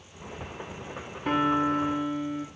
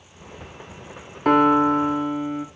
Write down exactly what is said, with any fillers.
(no speech)